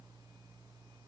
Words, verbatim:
(no speech)